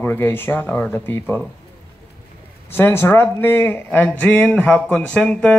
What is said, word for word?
congregation or the people. Since Rodney and Jean have consented